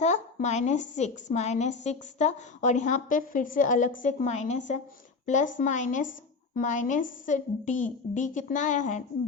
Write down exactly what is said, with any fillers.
था minus six minus six था और यहाँ पे फिर से अलग से एक माइनस है, plus minus minus D D कितना आया है